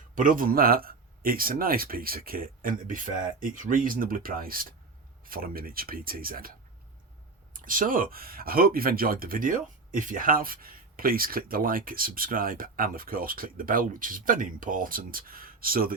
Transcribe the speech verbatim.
But other than that, it's a nice piece of kit, and to be fair, it's reasonably priced for a miniature P T Z. So, I hope you've enjoyed the video. If you have, please click the like, subscribe, and of course click the bell, which is very important, so that